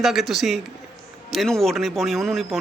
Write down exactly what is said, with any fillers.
ਕਿ ਤੁਸੀਂ ਇਹਨੂੰ ਵੋਟ ਨਹੀਂ ਪਾਉਣੀ, ਉਹਨੂੰ ਨਹੀਂ ਪਾਉਣੀ।